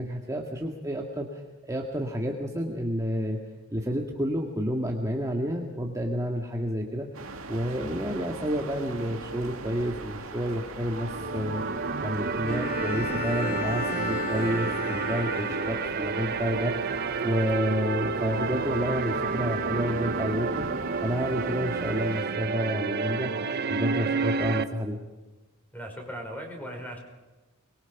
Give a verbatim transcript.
نجحت فيها، فاشوف إيه أكتر إيه أكتر الحاجات مثلًا ال اللي فادت كُلّه، كُلّهم أجمعين عليها، وأبدأ إن أنا أعمل حاجة زي كده، و ويعني أسوّق بقى الشغل كويس والشغل واختار الناس يعني اللي هي كويسة فعلًا ومعاها سي في كويس وبتعمل تاسكات في المجال بتاعي ده، و فبجد والله يعني فكرة حلوة وبجد عجبتني، أنا هاعمل كده إن شاء الله المشروع ده يعني ينجح، وبجد باشكرك أوي على النصيحة دي. لا شكر على واجب، وأنا هنا عش